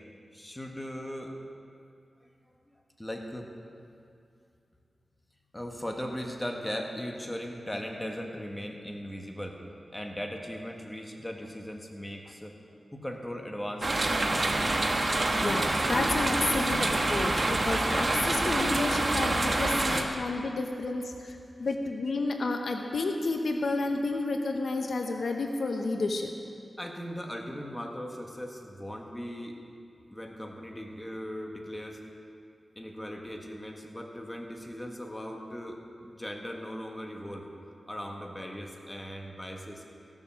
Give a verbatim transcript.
should uh, like uh, further bridge the gap, ensuring talent doesn't remain invisible, and that achievement reach the decisions makes uh, who control advancement. Yes, that's what I said before, because access to education can be difference between uh, uh, being capable and being recognized as ready for leadership. I think the ultimate marker of success won't be when company de- uh, declares inequality achievements, but when decisions about uh, gender no longer revolve around the barriers and biases